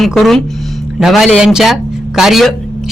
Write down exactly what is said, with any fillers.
करून ढबाले यांच्या कार्य